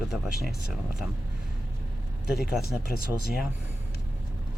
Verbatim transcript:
dodawać nie chcę, bo tam delikatne precuzja.